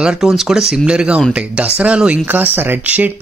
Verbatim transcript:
Colour tones కూడా similar గా ఉంటాయి. దసరాలో ఇంకాస్త రెడ్ షేడ్